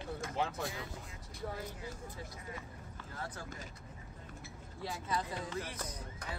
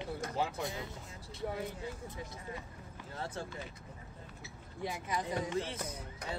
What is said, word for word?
One part of Yeah, that's okay. Yeah, Cal said it's okay.